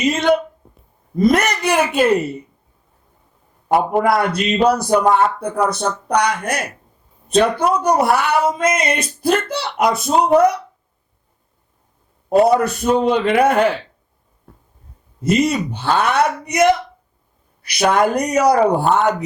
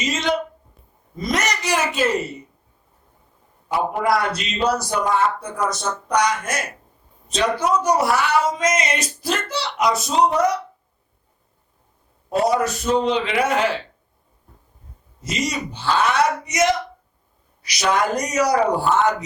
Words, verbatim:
में गिर के अपना जीवन समाप्त कर सकता है। चतुर्थ भाव में स्थित अशुभ और शुभ ग्रह ही भाग्यशाली और भाग्य